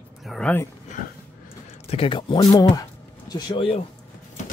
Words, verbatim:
All right. I think I got one more to show you.